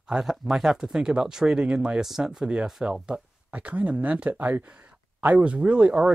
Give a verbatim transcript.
I might have to think about trading in my Ascent for the F L, but I kind of meant it. I, I was really already